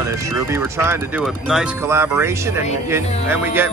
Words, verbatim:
Ruby, we're trying to do a nice collaboration, and and we get